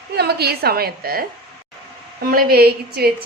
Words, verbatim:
നമുക്ക് ഈ സമയത്ത് നമ്മൾ വേവിച്ച് വെച്ച്